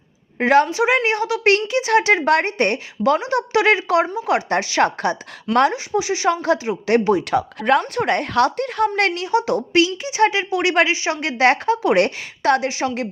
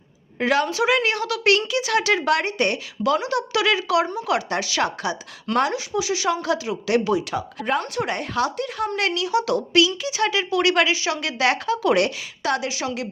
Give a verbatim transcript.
রামছড়ায় নিহত পিঙ্কি ঝাটের বাড়িতে বন দপ্তরের কর্মকর্তার সাক্ষাৎ, মানুষ পশু সংঘাত রুখতে বৈঠক। রামছড়ায় হাতির হামলায় নিহত পিঙ্কি ঝাটের পরিবারের সঙ্গে দেখা করে তাদের সঙ্গে